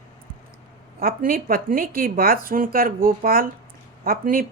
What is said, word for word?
अपनी पत्नी की बात सुनकर गोपाल अपनी